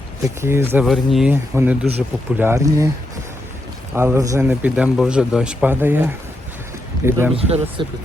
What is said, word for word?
Такі заварні, вони дуже популярні. Але вже не підемо, бо вже дощ падає. Ідемо.